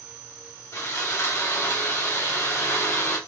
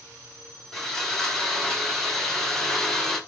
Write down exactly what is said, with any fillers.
(no speech)